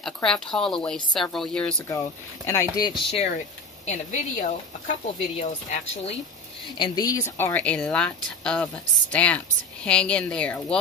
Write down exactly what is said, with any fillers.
a craft haul away several years ago, and I did share it in a video, a couple videos actually, and these are a lot of stamps. Hang in there. Well